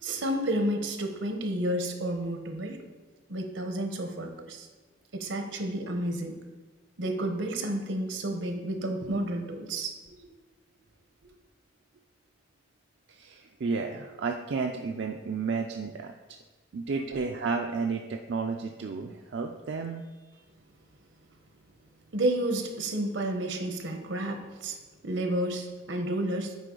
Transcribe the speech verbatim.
Some pyramids took twenty years or more to build with thousands of workers. It's actually amazing. They could build something so big without modern tools. Yeah, I can't even imagine that. Did they have any technology to help them? They used simple machines like rafts, levers, and rollers